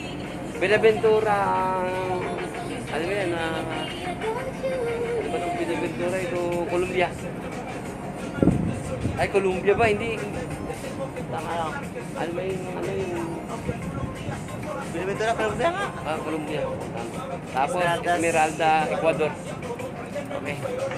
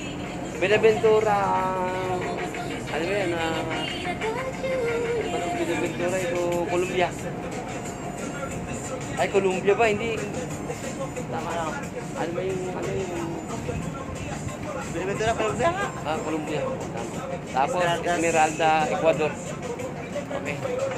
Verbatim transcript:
Binaventura, ano ba yan, uh, ano ba itong Binaventura, ito, Columbia. Ay, Columbia ba? Hindi, tama, ano ba yung, ano yung, Binaventura, Columbia? Ah, Columbia, tama. Tapos, Esmeralda, Ecuador. Okay.